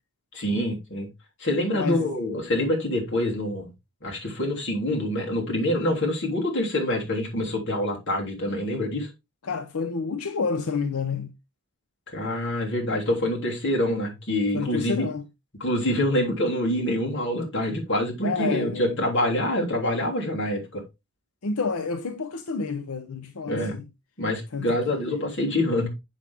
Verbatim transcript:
Sim, sim. Você lembra Mas do. Você lembra que depois, no. Acho que foi no segundo, mé- no primeiro. Não, foi no segundo ou terceiro médico que a gente começou a ter aula à tarde também, lembra disso? Cara, foi no último ano, se eu não me engano, hein? Ah, é verdade. Então foi no terceirão, né? Que Foi no inclusive. terceirão. Inclusive eu lembro que eu não ia em nenhuma aula à tarde, quase porque eu tinha que É, trabalhar, eu trabalhava já na época. então, é, eu fui poucas também, viu, velho? Vou te falar É. assim. Mas Tanto graças a Deus eu que. passei de ano.